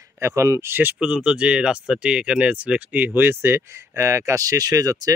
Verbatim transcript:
এখন শেষ পর্যন্ত যে রাস্তাটি এখানে সিলেক্ট হয়েছে, কাজ শেষ হয়ে যাচ্ছে।